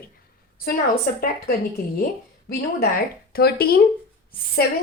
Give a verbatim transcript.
So now subtract करने के लिए we know that thirteen seven